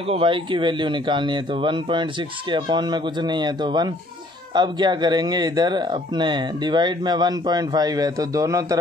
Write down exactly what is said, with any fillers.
को y की value निकालनी है तो वन पॉइंट सिक्स के अपॉन में कुछ नहीं है तो वन। अब क्या करेंगे, इधर अपने डिवाइड में वन पॉइंट फाइव है तो दोनों तरफ